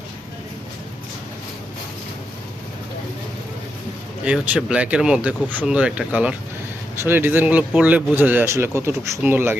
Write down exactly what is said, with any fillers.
এই হচ্ছে ব্ল্যাকের মধ্যে খুব সুন্দর একটা কালার। আসলে ডিজাইনগুলো পরলে বোঝা যায় আসলে কতটুকু সুন্দর লাগে।